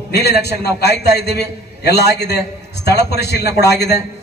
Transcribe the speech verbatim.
ನೀಲಿ ನಕ್ಷೆಗೆ ನಾವು ಕಾಯ್ತಾ ಇದ್ದೀವಿ. ಎಲ್ಲ ಆಗಿದೆ, ಸ್ಥಳ ಪರಿಶೀಲನೆ ಕೂಡ ಆಗಿದೆ.